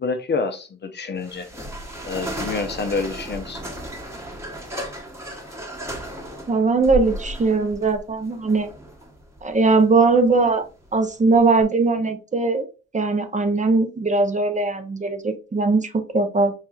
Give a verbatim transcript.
bırakıyor aslında düşününce. Ee, bilmiyorum, sen de öyle düşünüyor musun? Ya ben de öyle düşünüyorum zaten. Hani ya bu arada aslında verdiğim örnekte yani annem biraz öyle, yani gelecek planı çok yapar.